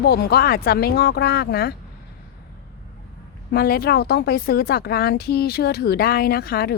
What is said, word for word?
บ่มก็อาจจะไม่งอกรากนะเมล็ดเราต้องไปซื้อจากร้านที่เชื่อถือได้นะคะหรือ